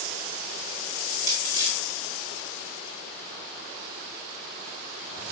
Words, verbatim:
(no speech)